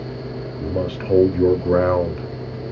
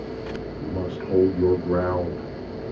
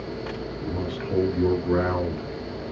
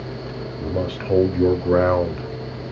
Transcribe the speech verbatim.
You must hold your ground.